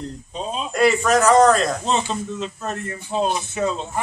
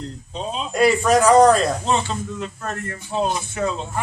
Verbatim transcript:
Paul. Hey, Fred, how are you? Welcome to the Freddie and Paul Show.